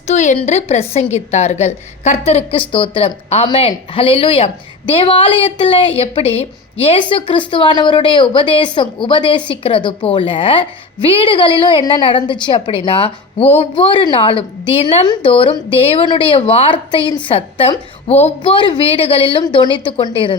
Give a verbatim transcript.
என்று பிரசங்கித்தார்கள். கர்த்தருக்கு ஸ்தோத்திரம். ஆமென். ஹல்லேலூயா. தேவாலயத்தில் எப்படி இயேசு கிறிஸ்துவானவருடைய உபதேசம் உபதேசிக்கிறது போல வீடுகளிலும் என்ன நடந்துச்சு அப்படின்னா, ஒவ்வொரு நாளும் தினம்தோறும் தேவனுடைய வார்த்தையின் சத்தம் ஒவ்வொரு வீடுகளிலும் தொனித்து கொண்டிருந்தது.